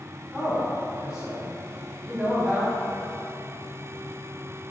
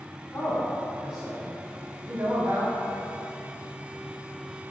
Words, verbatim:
Oh, I see. You know about